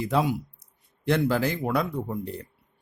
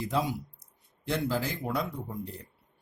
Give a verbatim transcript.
இதம் என்பதை உணர்ந்து கொண்டேன்.